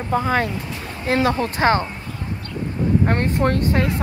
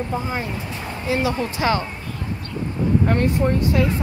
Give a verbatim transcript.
behind in the hotel. I mean, before you say something.